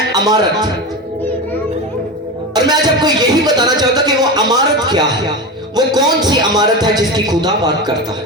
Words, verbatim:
अमारत। और मैं आज आपको यही बताना चाहता कि वो अमारत क्या है, वो कौन सी अमारत है जिसकी खुदा बात करता है।